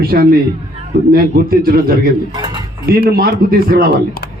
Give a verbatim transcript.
విషయాన్ని నేను గుర్తించడం జరిగింది. దీన్ని మార్పు తీసుకురావాలి.